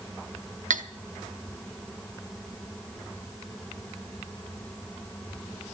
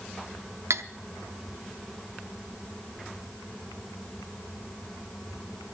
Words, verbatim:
(no speech)